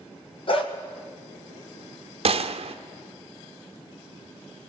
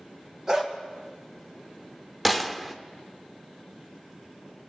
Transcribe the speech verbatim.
(no speech)